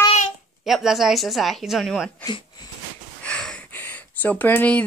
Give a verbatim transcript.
Yep, that's I. That's I. He's only one. So apparently.